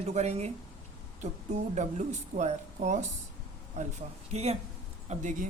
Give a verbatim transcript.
To करेंगे तो to W square cos alpha. ठीक है, अब देखिए